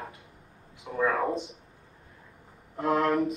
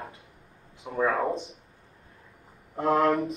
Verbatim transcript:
somewhere else. And